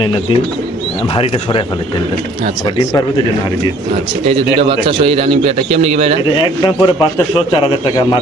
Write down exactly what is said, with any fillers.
নদী হাড়িটা সরাই ফেলে তেলটা। আচ্ছা ডিম পারবে তো জন্য হাড়ি দিয়ে। আচ্ছা এই যে দুটো বাচ্চা সহ এই রানিং পেয়ারটা কেমনি কি ভাইরা? এটা একদম পরে বাচ্চা সহ চার হাজার টাকা।